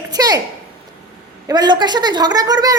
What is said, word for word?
দেখছে, এবার লোকের সাথে ঝগড়া করবে।